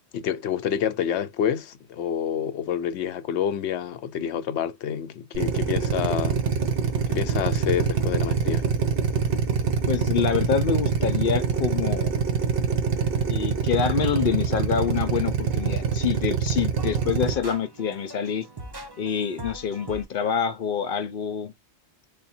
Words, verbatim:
¿Y te, te gustaría quedarte allá después? ¿O, o volverías a Colombia? ¿O te irías a otra parte? ¿Qué, qué, qué piensa, qué piensas hacer después de la maestría? Pues la verdad me gustaría como eh, quedarme donde me salga una buena oportunidad. Si, de- si después de hacer la maestría me sale, eh, no sé, un buen trabajo, algo